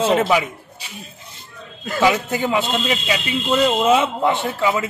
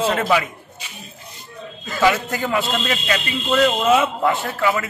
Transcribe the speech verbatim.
বাড়ি, তাদের থেকে মাঝখান থেকে ট্যাপিং করে ওরা পাশে কাবাডি